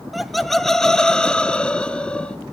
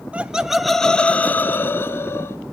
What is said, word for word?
(no speech)